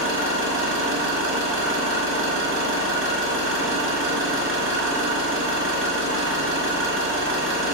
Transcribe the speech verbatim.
(no speech)